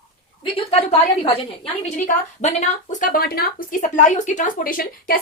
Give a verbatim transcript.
विद्युत का जो कार्य विभाजन है, यानी बिजली का बनना, उसका बांटना, उसकी सप्लाई, उसकी ट्रांसपोर्टेशन कैसे